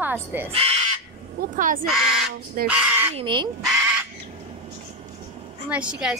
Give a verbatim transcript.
pause this. We'll pause it while they're screaming. Unless you guys